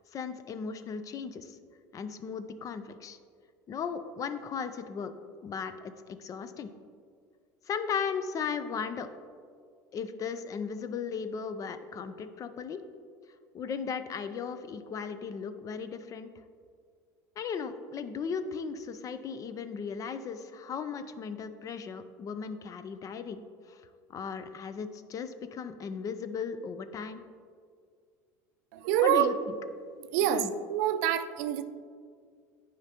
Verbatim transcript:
sense emotional changes, and smooth the conflicts. No one calls it work, but it's exhausting. Sometimes I wonder if this invisible labor were counted properly, wouldn't that idea of equality look very different? And you know, like, do you think society even realizes how much mental pressure women carry daily? Or has it just become invisible over time? You What do you think? know, yes, you know that in